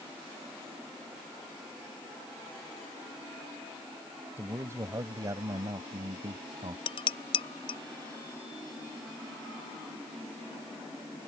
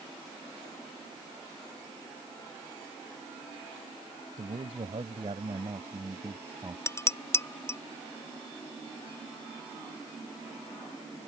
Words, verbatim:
Je regarde maintenant qui